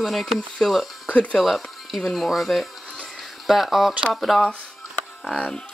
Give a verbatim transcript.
then I can fill up, could fill up even more of it. But I'll chop it off. Um,